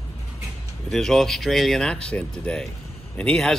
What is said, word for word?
with his Australian accent today. And he has